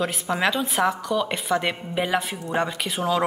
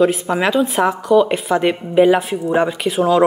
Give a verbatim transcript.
L'ho risparmiato un sacco e fate bella figura perché sono